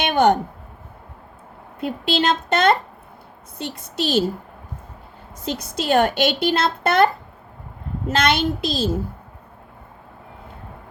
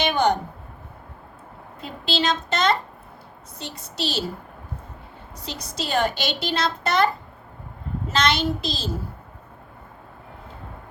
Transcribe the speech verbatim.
seven. fifteen after sixteen. sixty, uh, eighteen after nineteen.